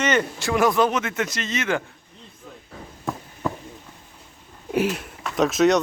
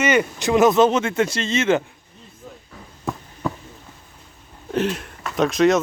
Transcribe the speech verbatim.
чи вона заводиться, чи їде. Так що я